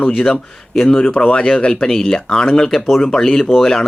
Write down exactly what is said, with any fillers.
ഉചിതം എന്നൊരു പ്രവാചക കൽപ്പനയില്ല. ആണുങ്ങൾക്ക് എപ്പോഴും പള്ളിയിൽ പോകലാണ്